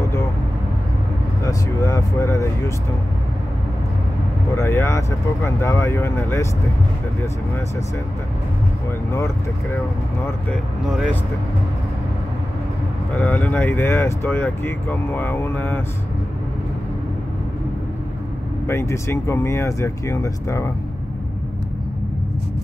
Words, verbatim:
La ciudad fuera de Houston. Por allá hace poco andaba yo en el este del diecinueve sesenta, o el norte, creo, norte, noreste. Para darle una idea, estoy aquí como a unas veinticinco millas de aquí donde estaba.